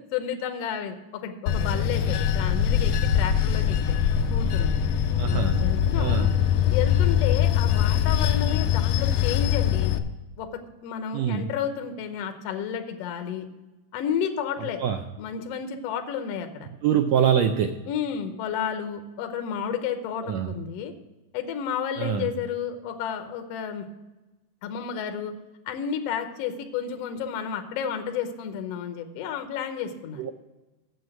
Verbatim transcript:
సున్నితంగా ఒక ఒక బల్లేసారు దాని మీదకి ఎక్కి ట్రాక్టర్లోకి ఎక్కి కూర్చున్నాను. వెళ్తుంటే ఆ వాతావరణమే దాంట్లో చేంజ్ అండి. ఒక మనం ఎంటర్ అవుతుంటేనే ఆ చల్లటి గాలి, అన్ని తోటలే అబ్బా! మంచి మంచి తోటలున్నాయి అక్కడ. ఊరు పొలాలైతే. హ్మ్. పొలాలు, అక్కడ మామిడికాయ ఆ! తోటొకటుంది. అయితే మా వాళ్ళేం ఆ! చేశారు, ఒక ఒక అమ్మమ్మ గారు అన్నీ ప్యాక్ చేసి కొంచెం కొంచెం మనం అక్కడే వంట చేసుకొని తిందాం అని చెప్పి ఆమె ప్లాన్ చేసుకున్నారు.